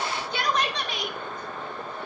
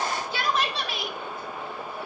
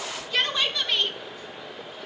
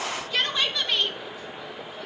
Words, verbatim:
Get away from me!